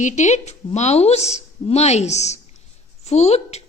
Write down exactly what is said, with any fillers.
Eat it, mouse, mice. Foot,